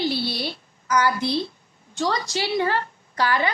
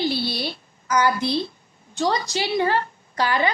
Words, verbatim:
लिए आदि जो चिन्ह कारक